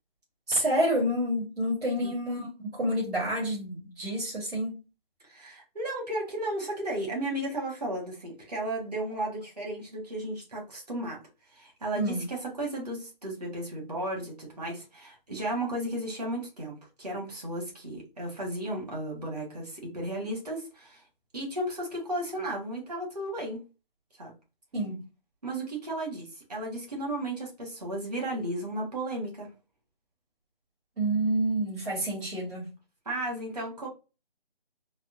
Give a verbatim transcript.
Sério? Não não tem nenhuma comunidade disso, assim? Não, pior que não, só que daí, a minha amiga estava falando, assim, porque ela deu um lado diferente do que a gente tá acostumado. Ela disse Hum. que essa coisa dos dos bebês reborns e tudo mais, já é uma coisa que existia há muito tempo, que eram pessoas que, hã, faziam, hã, bonecas hiperrealistas, e tinham pessoas que colecionavam e estava tudo bem, sabe. Sim. Mas o que que ela disse? Ela disse que normalmente as pessoas viralizam na polêmica. Hum, faz sentido. Faz, então co